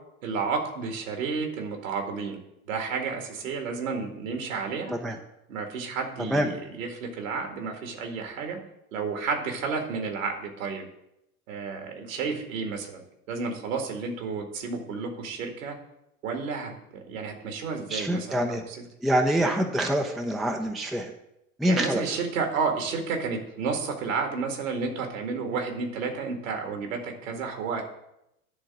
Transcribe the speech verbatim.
العقد شريعة المتعاقدين، ده حاجة أساسية لازمًا نمشي عليها، تمام، ما فيش حد ي تمام، يخلف العقد، ما فيش أي حاجة، لو حد خَلَف من العقد طيب آآ أنت شايف إيه مثلًا؟ لازمًا خلاص اللي أنتم تسيبوا كلّكم الشركة والّا هت يعني هتمشّوها مش إزاي فاهم مثلًا لو يعني وصلتِ يعني إيه حد خَلَف من العقد مش فاهم، مين يعني مثلًا خَلَف؟ الشركة آه، الشركة كانت ناصّة في العقد مثلًا اللي أنتم هتعملوا واحد، اتنين، تلاتة أنت واجباتك كذا، حقوقك